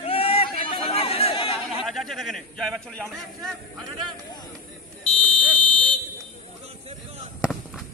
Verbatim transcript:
যাচ্ছে দেখেন যা এবার চলে যাও।